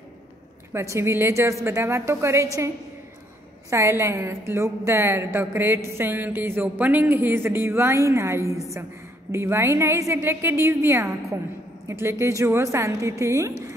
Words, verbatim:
પછી વિલેજર્સ બધા વાતો કરે છે. Silence. Look there, the great Saint is opening his divine eyes. Divine eyes એટલે કે દિવ્ય આંખો, એટલે કે જુઓ શાંતિથી